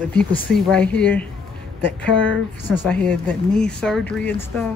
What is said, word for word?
If you can see right here, that curve, since I had that knee surgery and stuff,